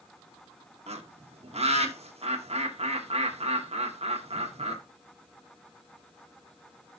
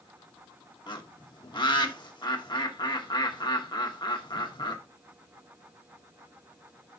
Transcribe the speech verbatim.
(no speech)